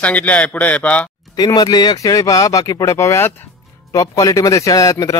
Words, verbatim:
सांगितले आहे. पुढे पहा तीन मधली एक शेळी पहा, बाकी पुढे पाहूयात. टॉप क्वालिटी मध्ये शेळ्या आहेत मित्र.